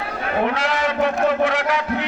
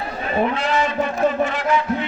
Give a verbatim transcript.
ওনারা বক্তব্য রাখা